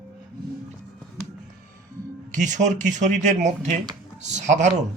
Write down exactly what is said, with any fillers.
কিশোর কিশোরীদের মধ্যে সাধারণ